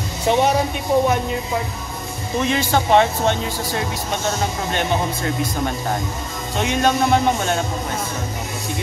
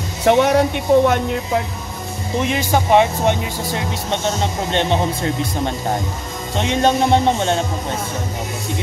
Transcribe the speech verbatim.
Sa warranty po, one year part, two years sa parts, one year sa service, magkaroon ng problema, home service naman tayo. So yun lang naman ma'am, wala na po question. Opo, sige.